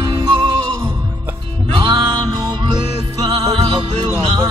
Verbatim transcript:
(no speech)